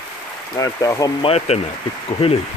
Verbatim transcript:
Näin tää homma etenee pikkuhiljaa.